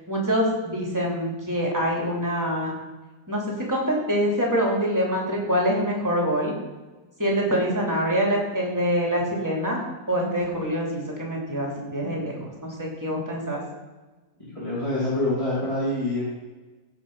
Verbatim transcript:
Muchos dicen que hay una, no sé si competencia, pero un dilema entre cuál es mejor gol, si el de Tony Sanabria, el, el de la chilena, o este de Julio Enciso que metió así desde lejos. No sé qué vos pensás. Híjole, o sea, esa pregunta es para dividir.